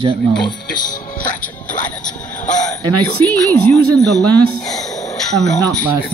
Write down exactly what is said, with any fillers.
jet mode. And I see he's using the last, I mean not last